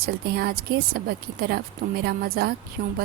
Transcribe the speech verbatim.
चलते हैं आज के सबक की तरफ। तो मेरा मजाक क्यों